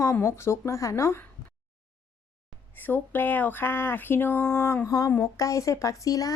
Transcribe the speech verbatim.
ห่อหมกสุกนะคะเนาะสุกแล้วค่ะพี่น้องห่อหมกไก่ใส่ผักชีลาว